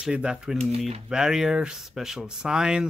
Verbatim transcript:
that will need barriers, special signs.